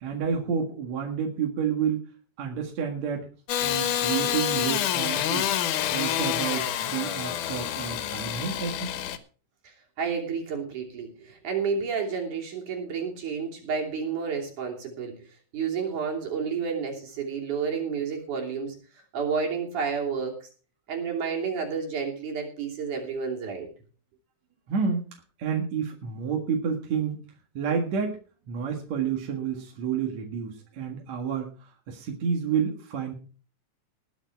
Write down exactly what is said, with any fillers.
And I hope one day people will understand that uh, creating less conflict also about the act of uh, kindness, I think. I agree completely. And maybe our generation can bring change by being more responsible, using horns only when necessary, lowering music volumes, avoiding fireworks, and reminding others gently that peace is everyone's right. Hmm. And if more people think like that, noise pollution will slowly reduce and our uh, cities will find